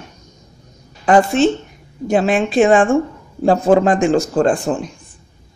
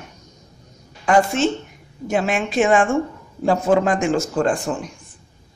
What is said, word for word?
Así ya me han quedado la forma de los corazones.